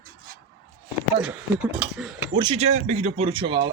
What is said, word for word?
Určitě bych doporučoval